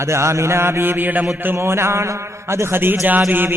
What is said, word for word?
അത് ആമിന ബീവിയുടെ മുത്തുമോനാണ്, അത് ഖദീജ ബീവി